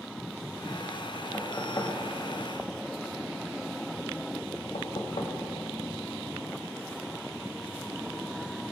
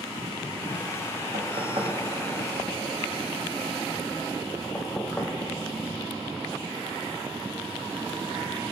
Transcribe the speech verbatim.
(no speech)